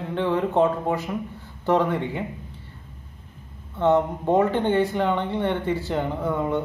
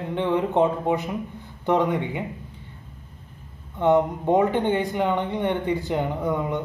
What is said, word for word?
ഒരു quarter portion തുറന്നിരിക്കും. ബോൾട്ടിൻ്റെ കേസിലാണെങ്കിൽ നേരെ തിരിച്ചാണ് നമ്മൾ